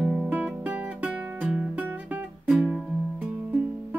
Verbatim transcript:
(no speech)